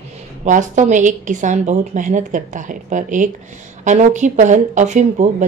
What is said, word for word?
वास्तव में एक किसान बहुत मेहनत करता है, पर एक अनोखी पहल अफीम को